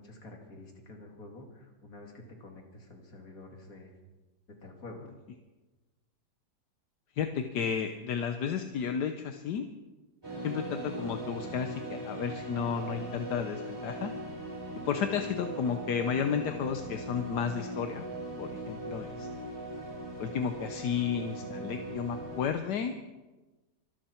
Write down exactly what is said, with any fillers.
muchas características del juego una vez que te conectes a los servidores de, de tal juego. Sí. Fíjate que de las veces que yo lo he hecho así, siempre trato como que buscar así que a ver si no, no hay tanta desventaja. Y por suerte ha sido como que mayormente juegos que son más de historia. Por ejemplo, este, el último que así instalé, que yo me acuerde,